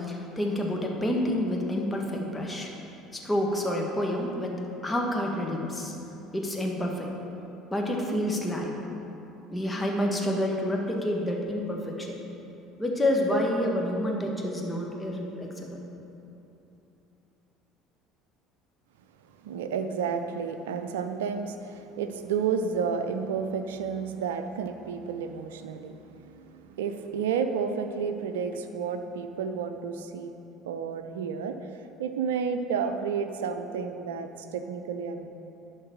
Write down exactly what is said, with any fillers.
Think about a painting with imperfect brush strokes or a poem with half-cut rhythms. It's imperfect, but it feels live. We I might struggle to replicate that imperfection, which is why our human touch is not irreplaceable. Yeah, exactly, and sometimes it's those uh, imperfections that connect people emotionally. If A I perfectly predicts what people want to see or hear, it might uh, create something that's technically unreal.